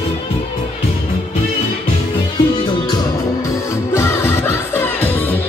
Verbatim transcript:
Who you gonna call? Ghostbusters!